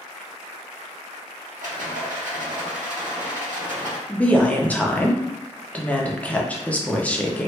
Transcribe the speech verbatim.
Be I in time?" demanded Ketch, his voice shaking.